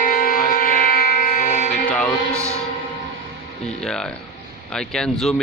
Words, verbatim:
I can zoom it out. Yeah, I can zoom it